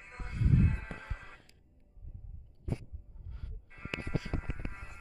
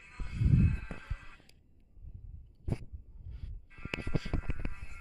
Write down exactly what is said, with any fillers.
(no speech)